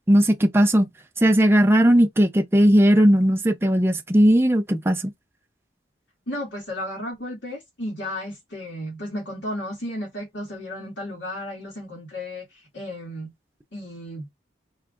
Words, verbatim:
No sé qué pasó. O sea, se agarraron y qué, qué te dijeron, o no sé, te volvió a escribir o qué pasó. No, pues se lo agarró a golpes y ya, este, pues me contó, ¿no? Sí, en efecto, se vieron en tal lugar, ahí los encontré, em, y